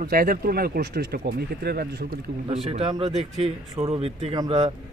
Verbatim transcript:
চাহিদার তুলনায় কোল্ড স্টোরেজটা কম, এই ক্ষেত্রে রাজ্য সরকার কি? সেটা আমরা দেখছি সৌরভিত্তিক আমরা